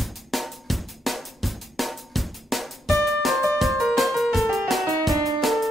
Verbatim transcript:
(no speech)